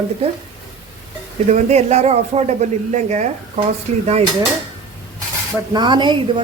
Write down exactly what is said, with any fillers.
வந்துட்டு இது வந்து எல்லாரும் அஃபோர்டபுள் இல்லைங்க, காஸ்ட்லி தான் இது. பட் நானே இது